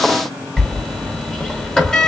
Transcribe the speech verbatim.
(no speech)